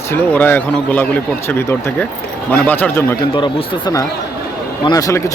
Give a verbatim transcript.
ছিল, ওরা এখনও গোলাগুলি করছে ভিতর থেকে, মানে বাঁচার জন্য, কিন্তু ওরা বুঝতেছে না মানে আসলে কিছু